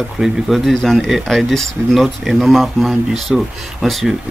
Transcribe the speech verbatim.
accurate because this is an A I. This is not a normal human being. So once you